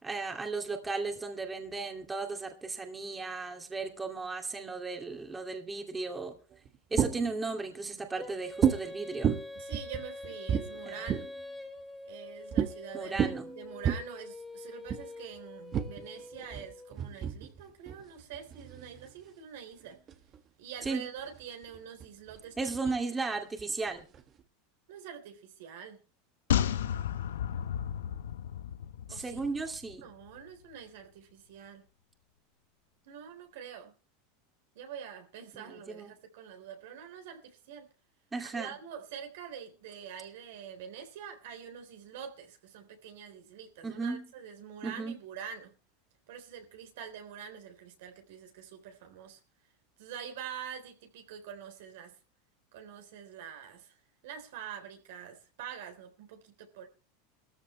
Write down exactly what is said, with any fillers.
a, a los locales donde venden todas las artesanías, ver cómo hacen lo del, lo del vidrio. Eso tiene un nombre, incluso esta parte de justo del vidrio. Sí, yo me fui, es Murano. Es la ciudad Murano. De, de Murano. Es, lo que pasa es que en Venecia es como una islita, creo, no sé si es una isla, sí creo que es una isla. Y alrededor sí. tiene unos islotes. Es una isla artificial. No es artificial. Según sí? yo sí. No, no es una isla artificial. No, no creo. Ya voy a pensarlo, me dejaste con la duda, pero no, no es artificial. Ajá. Cerca de, de ahí de Venecia hay unos islotes que son pequeñas islitas. Uh-huh. Una de esas es Murano uh-huh. y Burano. Por eso es el cristal de Murano, es el cristal que tú dices que es súper famoso. Entonces ahí vas y típico y conoces las, conoces las, las fábricas, pagas, ¿no? Un poquito por,